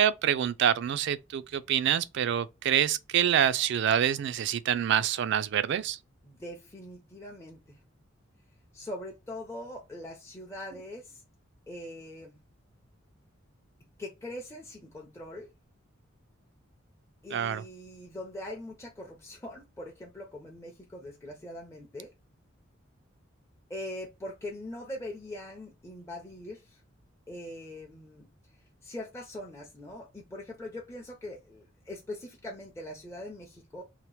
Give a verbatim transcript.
a preguntar, no sé tú qué opinas, pero ¿crees que las ciudades necesitan más zonas verdes? Definitivamente. Sobre todo las ciudades eh, que crecen sin control Claro. y donde hay mucha corrupción, por ejemplo, como en México, desgraciadamente, eh, porque no deberían invadir eh, ciertas zonas, ¿no? Y por ejemplo, yo pienso que específicamente la Ciudad de México